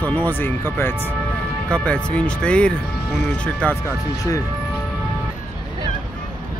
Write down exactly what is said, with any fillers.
to nozīmi, kāpēc, kāpēc viņš te ir, un viņš ir tāds, kāds viņš ir.